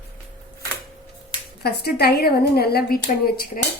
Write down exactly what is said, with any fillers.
First தயிரை வந்து நல்லா பீட் பண்ணி வச்சுக்கிறேன்.